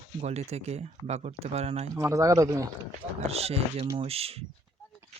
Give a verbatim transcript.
গলি থেকে বা করতে পারে নাই। আর সে যে মোষ